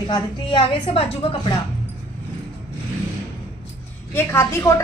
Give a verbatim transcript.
दिखा देती हूँ। आगे से बाजू का कपड़ा, ये खादी कॉटन